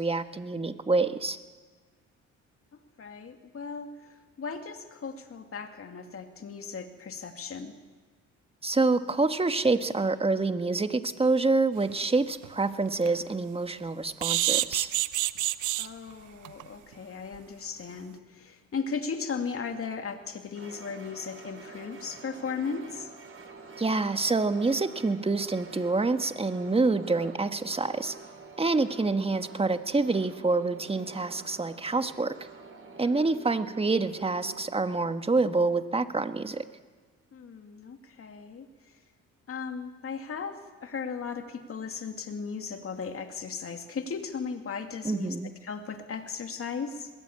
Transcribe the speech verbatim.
react in unique ways. All right, well, why does cultural background affect music perception? So, culture shapes our early music exposure, which shapes preferences and emotional responses. Oh, okay, I understand. And could you tell me, are there activities where music improves performance? Yeah, so music can boost endurance and mood during exercise, and it can enhance productivity for routine tasks like housework. And many find creative tasks are more enjoyable with background music. Hmm, okay. Um, I have heard a lot of people listen to music while they exercise. Could you tell me, why does Mhm. music help with exercise?